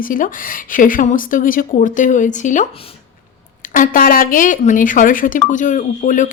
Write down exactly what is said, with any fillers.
ছিল, সে সমস্ত কিছু করতে হয়েছিল। তার আগে মানে সরস্বতী পুজোর উপলক্ষে